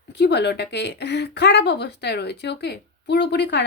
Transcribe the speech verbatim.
কি বলো ওটাকে, খারাপ অবস্থায় রয়েছে, ওকে পুরোপুরি খারাপ